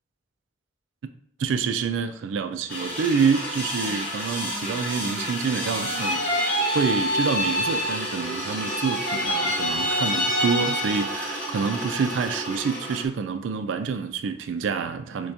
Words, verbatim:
确实是呢，很了不起。我对于就是刚刚你提到那些明星，基本上，嗯，会知道名字，但是可能他们的作品啊，可能看的不多，所以可能不是太熟悉，确实可能不能完整地去评价他们。